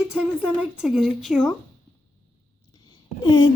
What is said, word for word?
Temizlemek de gerekiyor. Ee,